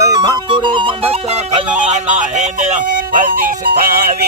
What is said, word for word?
भाकुर ममता खजाना है मेरा, फर्जी सितावी